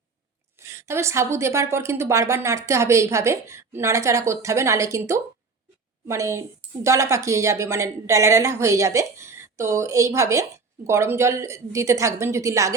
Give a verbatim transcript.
তবে সাবু দেবার পর কিন্তু বারবার নাড়তে হবে, এইভাবে নাড়াচাড়া করতে হবে, নালে কিন্তু মানে দলা পাকিয়ে যাবে, মানে ডালা ডালা হয়ে যাবে। তো এইভাবে গরম জল দিতে থাকবেন যদি লাগে।